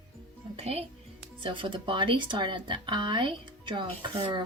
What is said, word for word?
Okay, so for the body, start at the eye, draw a curve